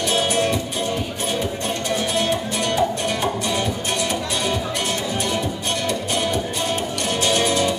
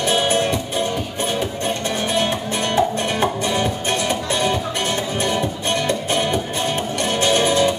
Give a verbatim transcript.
(no speech)